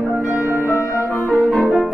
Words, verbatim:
(no speech)